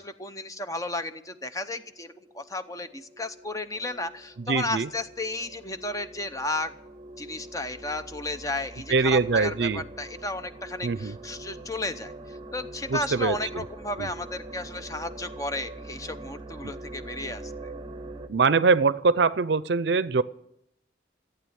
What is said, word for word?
আসলে কোন জিনিসটা ভালো লাগেনি। যে দেখা যায় কি যে এরকম কথা বলে ডিসকাস করে নিলে না, জি, তখন জি। আস্তে, আস্তে এই যে ভেতরের যে রাগ জিনিসটা এটা চলে যায়। এই যে বেরিয়ে খারাপ যায়, লাগার জি। ব্যাপারটা এটা অনেকটা খানিক হুম, হুম। স চলে যায়। তো সেটা বুঝতে আসলে অনেক পেরেছি। রকমভাবে হুম। আমাদেরকে আসলে সাহায্য করে এইসব মুহূর্তগুলো থেকে বেরিয়ে আসতে। মানে ভাই মোট কথা আপনি বলছেন যে য